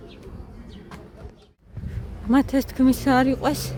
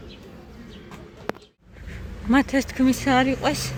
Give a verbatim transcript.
მათ ეს თქმის არ იყოს.